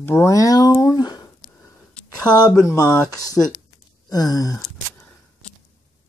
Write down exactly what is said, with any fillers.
brown carbon marks that uh,